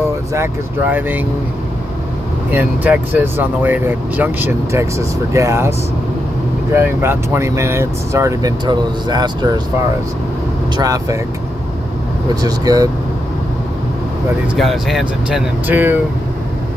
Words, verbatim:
Zach is driving in Texas on the way to Junction, Texas for gas. We're driving about twenty minutes. It's already been total disaster as far as traffic, which is good. But he's got his hands in ten and two.